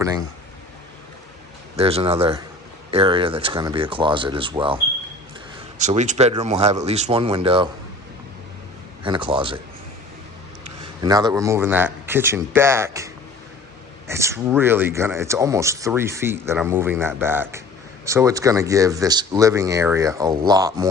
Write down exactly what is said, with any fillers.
opening, there's another area that's going to be a closet as well. So each bedroom will have at least one window and a closet. And now that we're moving that kitchen back, it's really gonna, it's almost three feet that I'm moving that back. So it's gonna give this living area a lot more